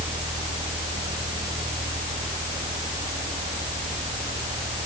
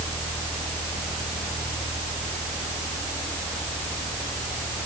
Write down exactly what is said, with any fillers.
(no speech)